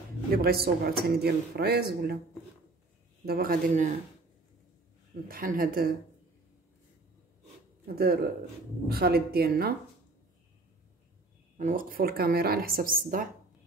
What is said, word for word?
اللي بغى يصوب عاوتاني ديال الفريز ولا. دابا غادي نطحن هاد هذا الخليط ديالنا. غنوقفوا الكاميرا على حساب الصداع.